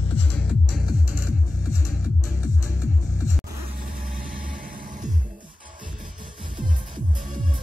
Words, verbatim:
(no speech)